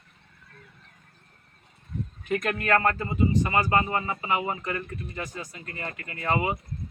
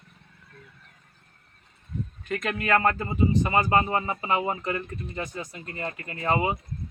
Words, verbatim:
ठीक आहे. मी या माध्यमातून समाज बांधवांना पण आवाहन करेल की तुम्ही जास्तीत जास्त संख्येने या ठिकाणी यावं.